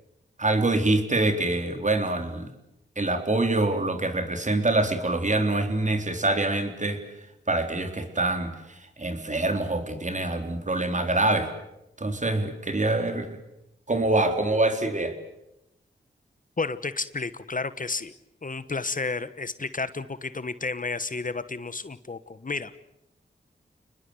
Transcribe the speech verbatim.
Algo dijiste de que, bueno, el, el apoyo, lo que representa la psicología no es necesariamente para aquellos que están enfermos o que tienen algún problema grave. Entonces, quería ver cómo va, cómo va esa idea. Bueno, te explico, claro que sí. Un placer explicarte un poquito mi tema y así debatimos un poco. Mira,